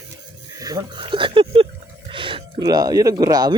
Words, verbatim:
Grabe, grabe.